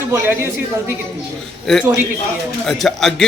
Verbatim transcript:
ਬੋਲਿਆ ਜੀ ਅਸੀਂ ਗਲਤੀ ਕੀਤੀ ਹੈ, ਚੋਰੀ ਕੀਤੀ ਹੈ। ਅੱਛਾ, ਅੱਗੇ